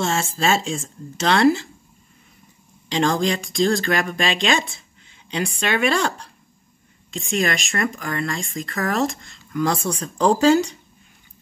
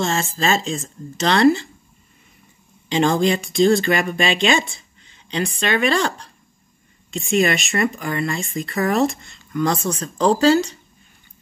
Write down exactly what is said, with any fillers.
Class, that is done. And all we have to do is grab a baguette and serve it up. You can see our shrimp are nicely curled. Our mussels have opened.